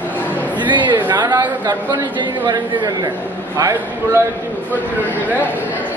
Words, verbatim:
இது நானாக கற்பனை செய்து வரைந்ததல்ல. ஆயிரத்தி தொள்ளாயிரத்தி முப்பத்தி ரெண்டுல